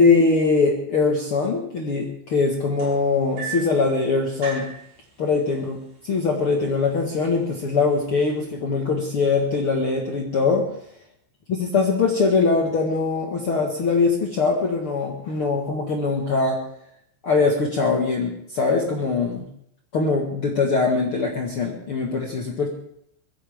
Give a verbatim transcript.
De Airsun, que, li- que es como, se usa la de Airsun, por ahí tengo, sí, o sea, por ahí tengo la canción, y entonces la busqué y busqué como el concierto y la letra y todo. Pues está súper chévere, la verdad, no, o sea, sí la había escuchado, pero no, no, como que nunca había escuchado bien, ¿sabes? Como, como detalladamente la canción, y me pareció súper